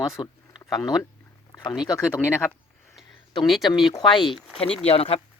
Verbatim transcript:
หัวสุดฝั่งนู้นฝั่งนี้ก็คือตรงนี้นะครับตรงนี้จะมีไขว้แค่นิดเดียวนะครับ